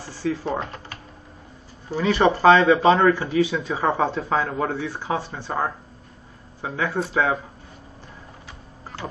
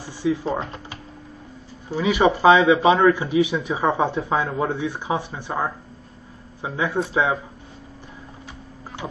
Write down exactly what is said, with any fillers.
C four. We need to apply the boundary condition to Helfast to find what these constants are. So next step,